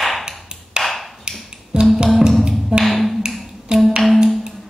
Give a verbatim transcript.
Bum, bum, bum, bum, bum.